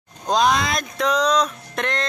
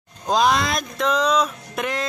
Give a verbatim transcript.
One, two, three.